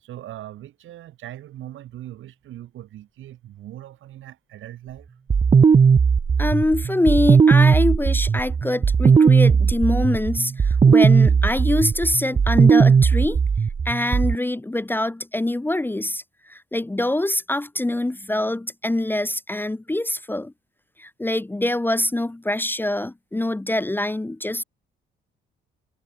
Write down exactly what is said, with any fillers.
So, uh, which uh, childhood moment do you wish to you could recreate more often in an adult life? Um, for me, I wish I could recreate the moments when I used to sit under a tree and read without any worries. Like those afternoons felt endless and peaceful. Like there was no pressure, no deadline, just